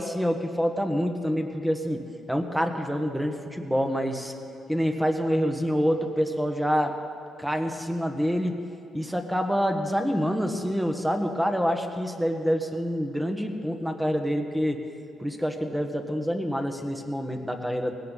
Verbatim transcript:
assim, ó, o que falta muito também, porque assim, é um cara que joga um grande futebol, mas que nem faz um errozinho ou outro, o pessoal já cai em cima dele. Isso acaba desanimando, assim, eu, sabe? O cara, eu acho que isso deve, deve ser um grande ponto na carreira dele, porque por isso que eu acho que ele deve estar tão desanimado, assim, nesse momento da carreira